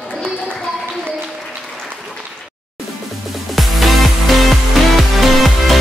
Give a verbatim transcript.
(no speech)